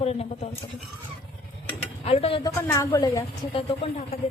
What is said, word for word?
করে নেবো তরকারি। আলুটা যতক্ষণ না গলে যাচ্ছে ততক্ষণ ঢাকা দিয়ে